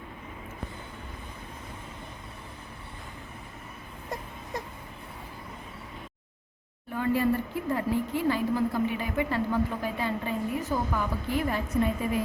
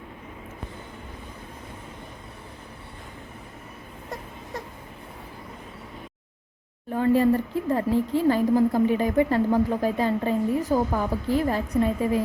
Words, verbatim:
Hello అండి అందరికీ, ధర్నీకి ninth month complete అయిపోయి టెన్త్ మంత్లోకి అయితే ఎంటర్ అయింది. సో పాపకి వ్యాక్సిన్ అయితే